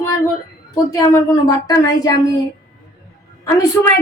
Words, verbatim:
তোমার প্রতি আমার কোনো বার্তা নাই যে আমি আমি সময়